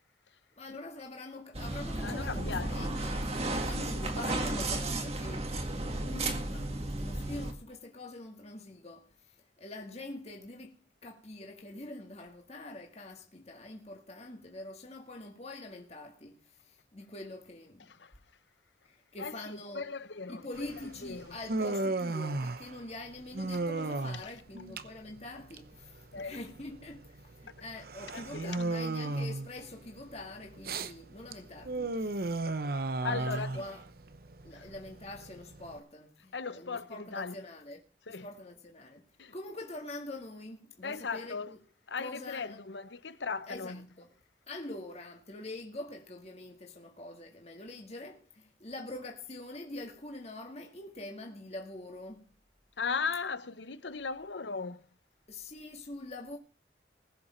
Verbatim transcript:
Ma allora se avranno, avranno, avranno cambiato. Io su queste cose non transigo. La gente deve capire che deve andare a votare, caspita, è importante, vero? Se no poi non puoi lamentarti di quello che, che eh fanno sì, i politici al posto tuo, che non gli hai nemmeno detto cosa fare, quindi non puoi lamentarti. Eh. Eh, o chi votare, non hai neanche espresso chi votare, quindi non lamentarti. Allora, qua, lamentarsi è lo sport, è lo sport, è lo sport nazionale, sì. Lo sport nazionale. Comunque tornando a noi, esatto, ai cosa... referendum, di che trattano? Esatto. Allora, te lo leggo perché ovviamente sono cose che è meglio leggere. L'abrogazione di alcune norme in tema di lavoro. Ah, sul diritto di lavoro. Sì, sul lavoro.